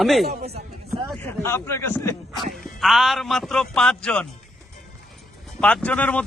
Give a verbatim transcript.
আমি আপনার কাছে আর মাত্র পাঁচজন পাঁচজনের মধ্যে